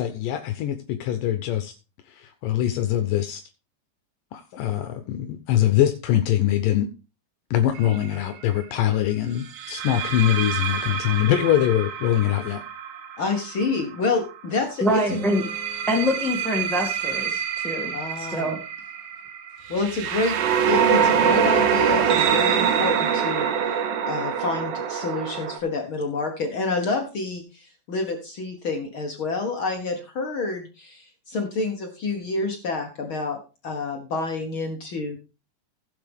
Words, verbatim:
yet. I think it's because they're just, or at least as of this, um, as of this printing, they didn't, they weren't rolling it out. They were piloting in small communities and not going to tell anybody where they were rolling it out yet. I see. Well, that's right, and, and looking for investors too. Uh, so, well, it's a great, it's a great idea. It's very important to uh, find solutions for that middle market. And I love the Live at Sea thing as well. I had heard some things a few years back about uh, buying into